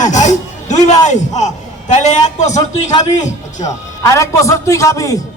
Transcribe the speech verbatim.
দুই ভাই তাহলে এক বছর তুই খাবি আর এক বছর তুই খাবি